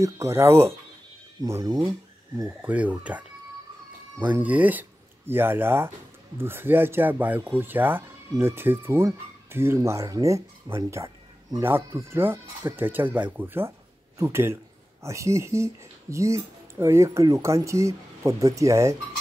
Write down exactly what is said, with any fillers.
करावं म्हणून मोकळे होतात. म्हणजेच याला दुसऱ्याच्या बायकोच्या नथेतून तीर मारणे म्हणतात. नाक तुटलं तर त्याच्याच बायकोचं तुटेल अशी ही जी एक लोकांची पद्धती आहे